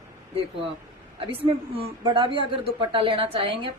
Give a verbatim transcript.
देखो आप, अब इसमें बड़ा भी अगर दुपट्टा लेना चाहेंगे